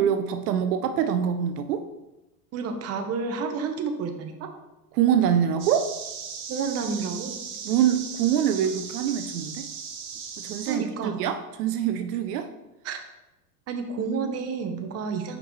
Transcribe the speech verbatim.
그러려고 밥도 안 먹고 카페도 안 가고 그런다고? 우리 막 밥을 하루에 한 끼 먹고 그랬다니까? 공원 다니느라고? 공원 다니느라고? 뭔 공원을 왜 그렇게 한이 맺혔는데? 전생에 그러니까. 비둘기야? 전생에 비둘기야? 아니 공원에 뭐가 이상